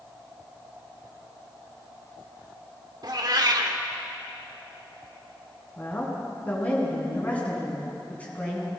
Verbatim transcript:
"Well, go in, then, the rest of you," exclaimed